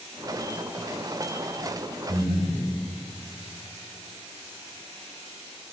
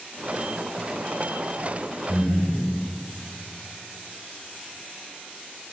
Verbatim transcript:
(no speech)